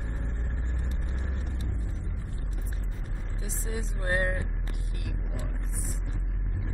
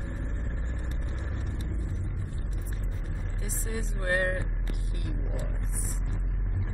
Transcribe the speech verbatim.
This is where he was.